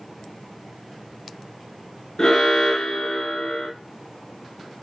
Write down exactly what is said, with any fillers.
(no speech)